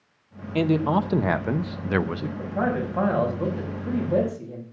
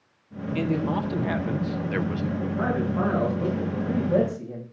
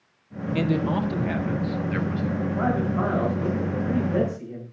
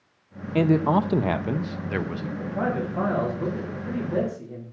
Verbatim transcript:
And it often happens, there was Private files looked pretty messy and